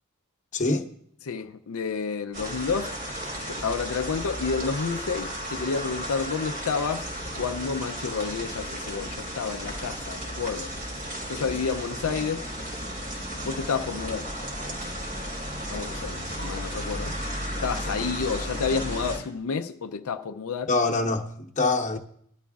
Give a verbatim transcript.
¿Sí? Sí, del dos mil dos. Ahora te la cuento. Y del dos mil seis te quería preguntar dónde estabas cuando Maxi Rodríguez asesinó. Yo estaba en la casa, me acuerdo. Yo ya vivía en Buenos Aires. Vos te estabas por mudar a Buenos Aires, si mal no recuerdo. ¿Estabas ahí o ya te habías mudado hace un mes o te estabas por mudar? No, no, no. Está,